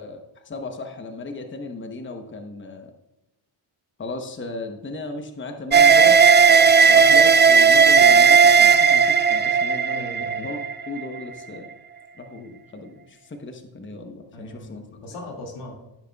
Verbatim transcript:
حسابها صح لما رجع تاني المدينة وكان خلاص الدنيا مشت معاه تمام. راحوا خدوا مش فاكر اسمه كان ايه والله عشان شفته. سقط عثمان